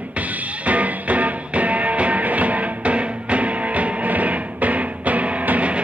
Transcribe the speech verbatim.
(no speech)